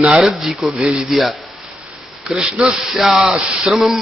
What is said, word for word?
नारद जी को भेज दिया। कृष्णस्याश्रमम